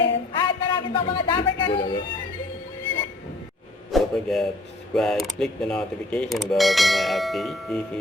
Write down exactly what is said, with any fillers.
At marami pang mga dapat ka. Don't forget to subscribe, click the notification bell for my update.